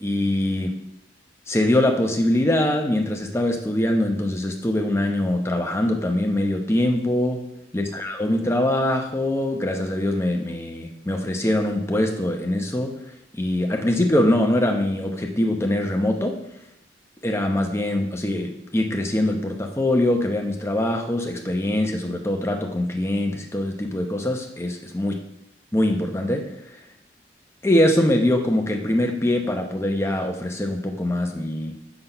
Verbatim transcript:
y se dio la posibilidad. Mientras estaba estudiando, entonces estuve un año trabajando también medio tiempo, les agradó mi trabajo, gracias a Dios me, me, me ofrecieron un puesto en eso, y al principio no, no era mi objetivo tener remoto, era más bien, o sea, ir creciendo el portafolio, que vean mis trabajos, experiencia, sobre todo trato con clientes y todo ese tipo de cosas, es, es muy, muy importante. Y eso me dio como que el primer pie para poder ya ofrecer un poco más mi,